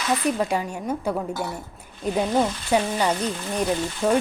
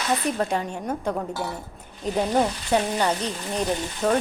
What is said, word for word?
ಹಸಿ ಬಟಾಣಿಯನ್ನು ತಗೊಂಡಿದ್ದೇನೆ. ಇದನ್ನು ಚೆನ್ನಾಗಿ ನೀರಲ್ಲಿ ತೊಳೆದು